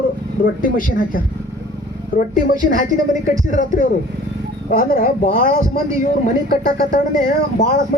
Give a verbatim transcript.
ರೊಟ್ಟಿ ಮಷಿನ್ ಹಾಕ್ಯಾರ. ರೊಟ್ಟಿ ಮಷಿನ್ ಹಾಕಿನೇ ಮನೆಗೆ ಕಟ್ಸಿದ್ರು ರಾತ್ರಿ ಅವರು. ಅಂದ್ರೆ ಭಾಳ ಮಂದಿ ಇವ್ರು ಮನೆ ಕಟ್ಟಕತ್ತಾಡನೆ ಭಾಳ